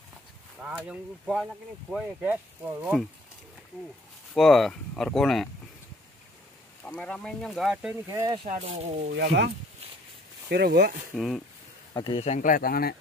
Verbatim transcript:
Nah, yang banyak ini buaya, guys. Wah, hmm. uh. Wah, orkone. Kameramennya nggak ada nih, guys. Aduh, ya bang. Kira gua. Hmm. Lagi sengkleh tangannya.